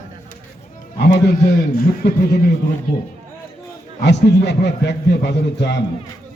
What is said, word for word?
আমাদের যে নিত্য প্রয়োজনীয় দ্রব্য, আজকে যদি আপনারা ব্যাগ দিয়ে বাজারে যান,